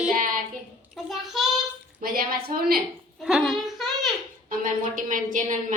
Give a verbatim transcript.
મજામાં છો ને? અમાર મોટી મારી ચેનલ માં